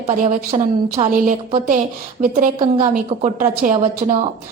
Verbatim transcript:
పర్యవేక్షణ ఉంచాలి, లేకపోతే వ్యతిరేకంగా మీకు కుట్ర చేయవచ్చును.